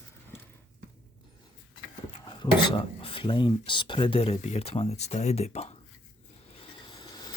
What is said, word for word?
როცა flame spreader-ები ერთმანეთს დაედება,